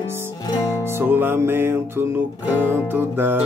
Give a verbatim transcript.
Sou lamento no canto da